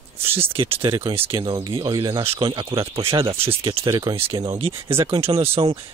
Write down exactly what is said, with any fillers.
Wszystkie cztery końskie nogi, o ile nasz koń akurat posiada wszystkie cztery końskie nogi, zakończone są